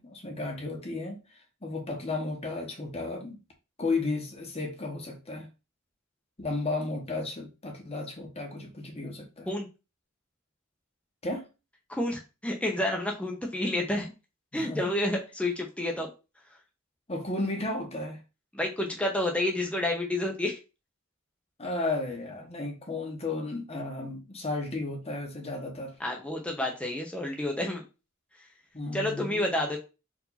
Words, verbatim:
उसमें गाँठें होती हैं और वो पतला, मोटा, छोटा कोई भी स शेप का हो सकता है। लंबा, मोटा, छ पतला, छोटा कुछ कुछ भी हो सकता है। खून। क्या? खून इंसान अपना खून तो पी लेता है जब ये सुई चुभती है तो। और खून मीठा होता है? भाई कुछ का तो होता ही है जिसको डायबिटीज़ होती है। अरे यार! नहीं खून तो अ, साल्टी होता है वैसे ज़्यादातर। हाँ, वो तो बात सही है, सॉल्टी होता है। चलो तुम ही हुँ। बता दो।